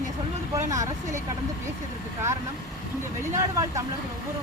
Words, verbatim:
நீங்கள் சொல்வது போல நான் அரசியலை கடந்து பேசியதற்கு காரணம் இங்கே வெளிநாடு வாழ் தமிழர்கள் ஒவ்வொரு